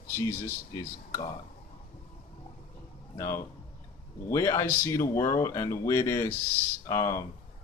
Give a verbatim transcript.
Jesus is God. Now, where I see the world and the way they um,